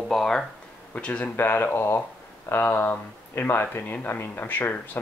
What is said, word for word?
bar, which isn't bad at all, um, in my opinion. I mean, I'm sure some